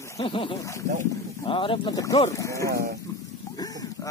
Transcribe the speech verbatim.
Ada mentegur.